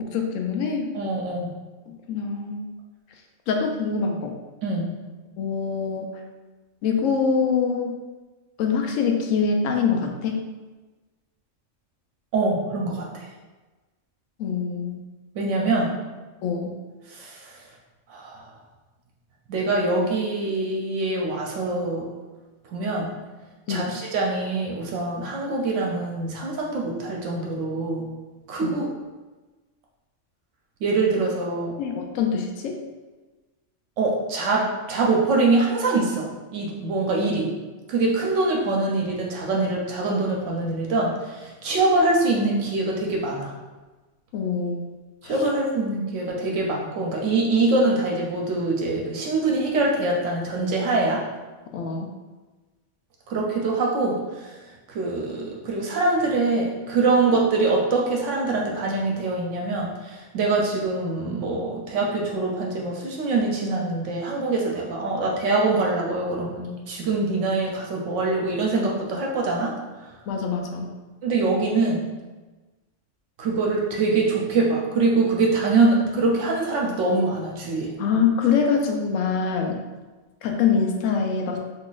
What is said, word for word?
목적 때문에? 어 어. 그렇구나. 나 또 궁금한 거. 응. 어 미국은 확실히 기회의 땅인 것 같아? 어, 그런 것 같아. 음. 왜냐면 어. 내가 여기에 와서 보면 응. 잡시장이 우선 한국이랑은 상상도 못할 정도로 응. 크고 예를 들어서 네, 어떤 뜻이지? 어, 잡, 잡 오퍼링이 항상 있어. 이, 뭔가 일이. 그게 큰 돈을 버는 일이든 작은 일을, 작은 돈을 버는 일이든 취업을 할 수 있는 기회가 되게 많아. 어. 취업을 할 수 있는 기회가 되게 많고, 그러니까 이, 이거는 다 이제 모두 이제 신분이 해결되었다는 전제하에야. 어. 그렇기도 하고, 그, 그리고 사람들의 그런 것들이 어떻게 사람들한테 반영이 되어 있냐면, 내가 지금 뭐 대학교 졸업한 지 뭐 수십 년이 지났는데 한국에서 내가 어, 나 대학원 가려고요. 그러면 지금 네 나이에 가서 뭐 하려고 이런 생각부터 할 거잖아. 맞아, 맞아. 근데 여기는 그거를 되게 좋게 봐. 그리고 그게 당연 그렇게 하는 사람도 너무 많아 주위에. 아, 그래가지고 막 가끔 인스타에 막